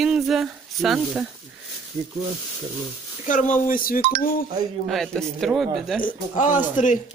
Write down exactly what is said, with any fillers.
Линза, Санта. Свекла, кормовую свеклу. А это строби, да? Астры.